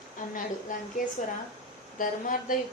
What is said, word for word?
అన్నాడు. లంకేశ్వర ధర్మార్థ